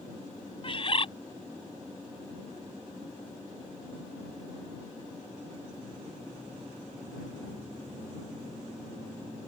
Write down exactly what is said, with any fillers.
(no speech)